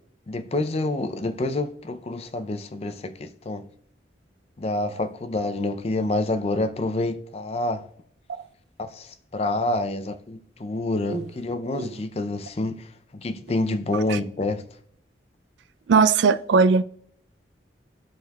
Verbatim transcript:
Depois eu, depois eu procuro saber sobre essa questão da faculdade, né? Eu queria mais agora é aproveitar as praias, a cultura. Eu queria algumas dicas assim, o que que tem de bom aí perto. Nossa, olha.